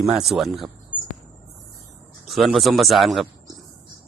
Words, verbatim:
มาสวนครับสวนผสมผสานครับ